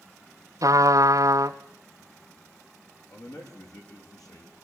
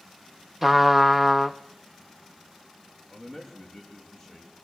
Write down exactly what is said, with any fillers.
On the next